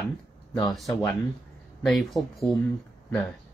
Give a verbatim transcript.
เนาะสวรรค์ในภพภูมินะ